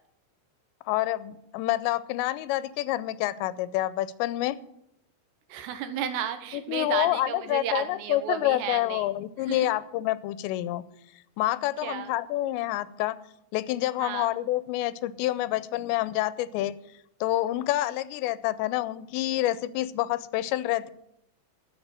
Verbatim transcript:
और अब मतलब आपके नानी-दादी के घर में क्या खाते थे आप बचपन में? मैं ना क्योंकि मेरी वो दादी का अलग मुझे रहता है याद ना, नहीं है, वो स्पेशल अभी रहता है है वो, नहीं। इसीलिए आपको मैं पूछ रही हूँ। माँ का तो हम क्या? खाते ही हैं हाथ का, लेकिन जब हम हाँ। हॉलिडेज़ में या छुट्टियों में बचपन में हम जाते थे, तो उनका अलग ही रहता था ना, उनकी रेसिपीज़ बहुत स्पेशल रहती